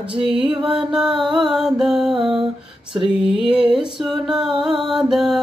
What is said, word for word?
జీవనాద Shri యేసునాద